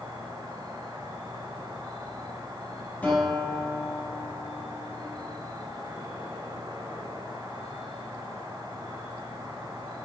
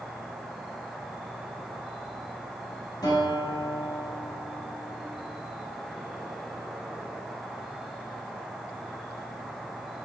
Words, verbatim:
(no speech)